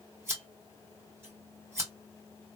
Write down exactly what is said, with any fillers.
(no speech)